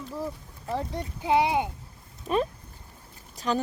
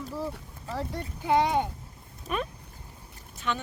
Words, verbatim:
뭐 어둡대. 응? 자는